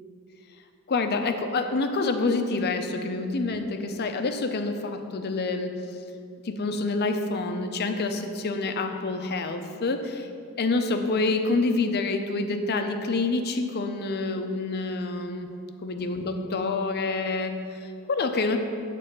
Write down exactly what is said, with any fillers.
Guarda, ecco, a una cosa positiva adesso che mi è venuta in mente, che sai, adesso che hanno fatto delle tipo non so, nell'iPhone c'è anche la sezione Apple Health e non so, puoi condividere i tuoi dettagli clinici con eh, un, ehm, come dire, un dottore, quello che è una